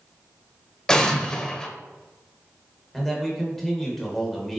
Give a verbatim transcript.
and that we continue to hold a meeting